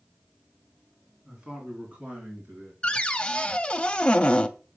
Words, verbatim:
I thought we were climbing today.